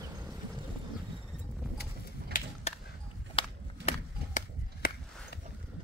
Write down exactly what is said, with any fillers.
(no speech)